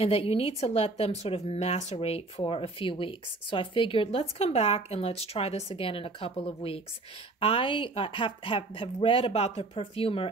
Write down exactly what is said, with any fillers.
and that you need to let them sort of macerate for a few weeks. So I figured, let's come back and let's try this again in a couple of weeks. I uh, have, have, have read about the perfumer